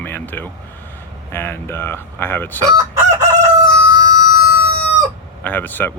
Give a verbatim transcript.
man to, and uh, I have it set. I have it set.